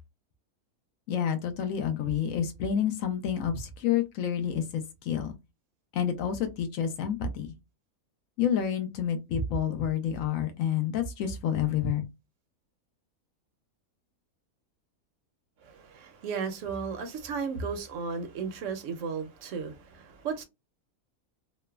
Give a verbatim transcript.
Yeah, totally agree. Explaining something obscure clearly is a skill, and it also teaches empathy. You learn to meet people where they are, and that's useful everywhere. Yes, well, as the time goes on, interests evolve too. What's